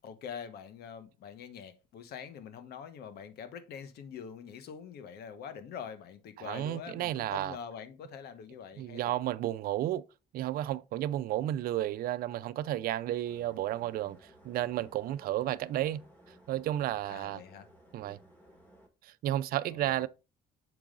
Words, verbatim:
OK, bạn, ờ, bạn nghe nhạc buổi sáng thì mình hông nói, nhưng mà bạn cả break dance trên giường, nhảy xuống như vậy là quá đỉnh rồi, bạn tuyệt vời luôn Hẳn, á, cái này mình cũng không là ngờ bạn có thể làm được như vậy, hay do thật. mình buồn ngủ, nhưng hông có hông cũng do buồn ngủ mình lười nên là mình hông có thời gian đi, ơ, bộ ra ngoài đường, nên mình cũng thử vài cách đấy. Nói chung À, là vậy hả? vậy, nhưng hông sao, ít ra